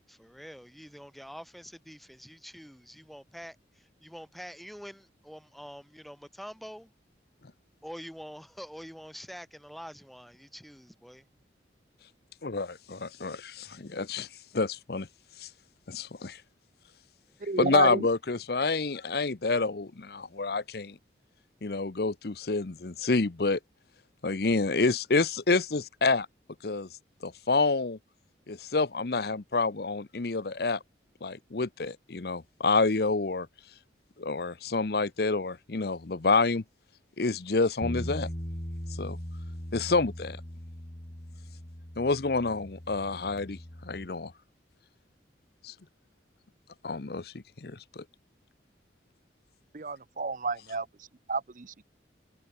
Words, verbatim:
For real, you either gonna get offense or defense. You choose. You want Pat, you want Pat Ewing or um, you know, Mutombo, or you want or you want Shaq and Olajuwon. You choose, boy. Right, right, right. I got you. That's funny. That's funny. But nah, bro, Christopher, I ain't I ain't that old now where I can't, you know, go through settings and see. But again, it's it's it's this app because the phone itself, I'm not having a problem on any other app like with that, you know, audio or or something like that, or you know, the volume is just on this app. So it's something with that. And what's going on, uh, Heidi? How you doing? I don't know if she can hear us, but we on the phone right now. But she, I believe she.